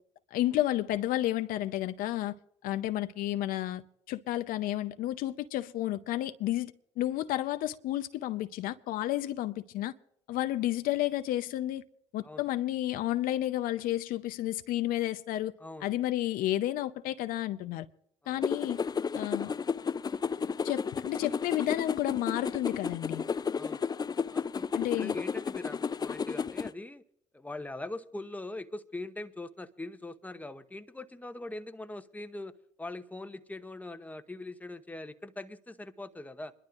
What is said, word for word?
ఇంట్లో వాళ్ళు పెద్దవాళ్ళు ఏమంటారంటే గనక అంటే మనకి మన చుట్టాలు కానీ ఏమంటారు, "నువ్వు చూపించే ఫోను కానీ డిజిట్ నువ్వు తర్వాత స్కూల్స్‌కి పంపించినా, కాలేజ్‌కి పంపించినా వాళ్ళు డిజిటలేగా చేస్తుంది. మొత్తం అవును. అన్నీ ఆన్‌లైనేగా వాళ్ళు చేసి చూపిస్తుంది. స్క్రీన్ మీదేస్తారు. అవును. అది మరి ఏదైనా ఒకటే కదా!" అంటున్నారు. కానీ అవును. ఆహ్, చెప్ అంటే చెప్పే విధానం కూడా మారుతుంది కదండీ! అవును. ఆహ్, ఇప్ అంటే ఇప్పుడు ఏంటంటే మీరన్నది పాయింట్ గాని అది వాళ్ళు ఎలాగో స్కూల్లో ఎక్కువ స్క్రీన్ టైమ్ చూస్తున్నారు. స్క్రీన్ చూస్తున్నారు కాబట్టి ఇంటికొచ్చిన తర్వాత కూడా ఎందుకు మనం స్క్రీన్ వాళ్ళకి ఫోన్‌లు ఇచ్చేయడం ఆహ్, టీవీలు ఇచ్చేయడం చేయాలి. ఇక్కడ తగ్గిస్తే సరిపోతది గదా!